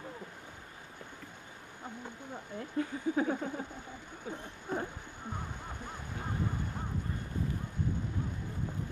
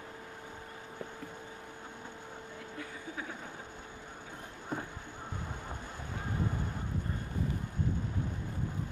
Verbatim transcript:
あ、本当だ。え